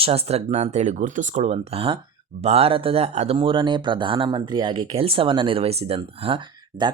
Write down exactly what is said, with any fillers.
ಶಾಸ್ತ್ರಜ್ಞ ಅಂತೇಳಿ ಗುರುತಿಸ್ಕೊಳ್ಳುವಂತಹ ಭಾರತದ ಹದಿಮೂರನೇ ಪ್ರಧಾನಮಂತ್ರಿಯಾಗಿ ಕೆಲಸವನ್ನು ನಿರ್ವಹಿಸಿದಂತಹ